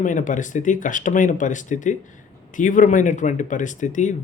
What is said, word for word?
పరిస్థితి, కష్టమైన పరిస్థితి, తీవ్రమైనటువంటి పరిస్థితి,